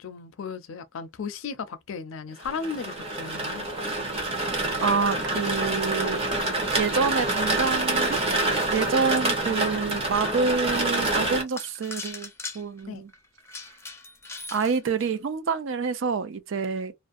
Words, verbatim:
좀 보여줘요? 약간 도시가 바뀌어 있나요? 아니면 사람들이 바뀌어 있나요? 아, 그 예전에 등장 예전 그 마블 어벤져스를 본 네. 아이들이 성장을 해서 이제